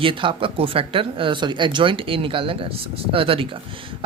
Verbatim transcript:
ये था आपका कोफैक्टर सॉरी एडजॉइंट ए निकालने का तरीका।